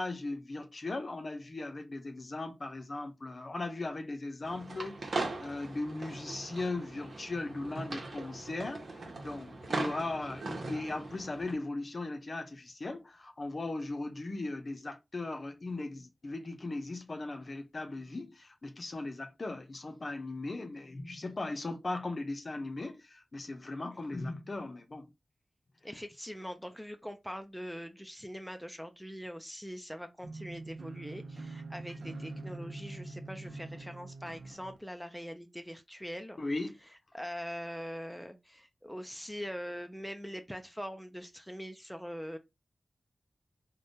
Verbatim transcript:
virtuel. On a vu avec des exemples, par exemple, on a vu avec des exemples euh, de musiciens virtuels donnant des concerts. Donc, il y aura, et en plus avec l'évolution de l'intelligence artificielle, on voit aujourd'hui euh, des acteurs inex, qui n'existent pas dans la véritable vie, mais qui sont des acteurs. Ils ne sont pas animés, mais je ne sais pas, ils ne sont pas comme des dessins animés, mais c'est vraiment comme des acteurs, mais bon. Effectivement, donc vu qu'on parle de, du cinéma d'aujourd'hui aussi, ça va continuer d'évoluer avec des technologies. Je ne sais pas, je fais référence par exemple à la réalité virtuelle. Oui. Euh, aussi, euh, même les plateformes de streaming sur... Euh,